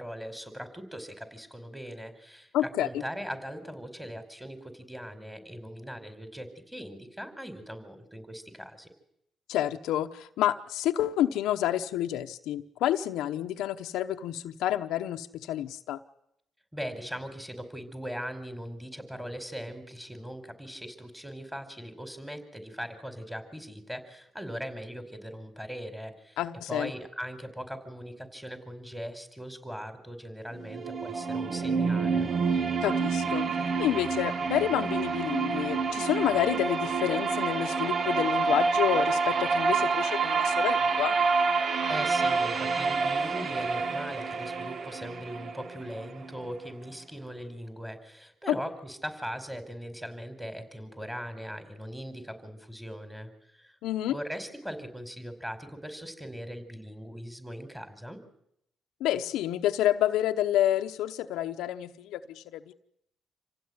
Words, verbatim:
parole, soprattutto se capiscono bene. Okay. Raccontare ad alta voce le azioni quotidiane e nominare gli oggetti che indica aiuta molto in questi casi. Certo, ma se continua a usare solo i gesti, quali segnali indicano che serve consultare magari uno specialista? Beh, diciamo che se dopo i due anni non dice parole semplici, non capisce istruzioni facili o smette di fare cose già acquisite, allora è meglio chiedere un parere. Ha E poi senso. anche poca comunicazione con gesti o sguardo generalmente può essere un segnale. Capisco. E invece, per i bambini bilingui, ci sono magari delle differenze nello sviluppo del linguaggio rispetto a chi invece cresce con una sola lingua? Eh sì, nei bambini bilingui è normale che lo sviluppo sembri un po' più lento o che mischino le lingue, Oh, però questa fase tendenzialmente è temporanea e non indica confusione. mhm. Vorresti qualche consiglio pratico per sostenere il bilinguismo in casa? Beh, sì, mi piacerebbe avere delle risorse per aiutare mio figlio a crescere